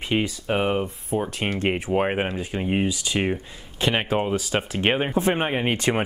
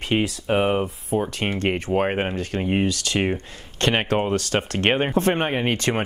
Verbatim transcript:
piece of fourteen gauge wire that I'm just going to use to connect all this stuff together. Hopefully I'm not going to need too much